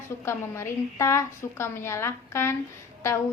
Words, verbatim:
suka memerintah, suka menyalahkan, tahu